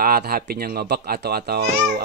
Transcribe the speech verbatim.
at happy niyang bak atau atau